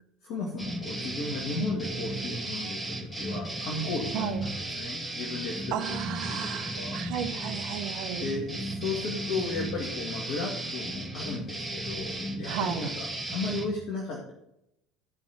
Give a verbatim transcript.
そもそもこう自分が日本でコーヒーを飲んでいる時は缶コーヒーなんですよね、自分で作ってるとか。はいはいはいはい。で、そうするとやっぱりこう、まあ、ブラックもあるんですけど、やはりなんかあんまり美味しくなかった